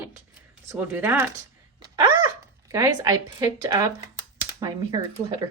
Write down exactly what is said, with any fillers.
So we'll do that. Ah, guys, I picked up my mirrored letter.